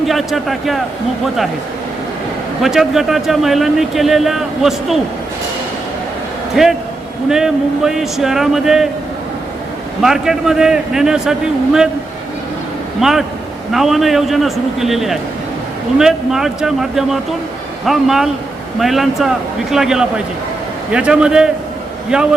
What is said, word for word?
गॅसच्या टाक्या मोफत आहेत। बचत गटाच्या महिलांनी केलेल्या वस्तू थेट पुणे मुंबई शहरामध्ये मार्केटमध्ये नेण्यासाठी उमेद मार्ट नावानं योजना सुरू केलेली आहे। उमेद मार्टच्या माध्यमातून हा माल महिलांचा विकला गेला पाहिजे। याच्यामध्ये या